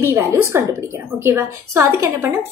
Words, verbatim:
b values கண்டுபிடிக்கணும். ஓகேவா? So அதுக்கு என்ன பண்ண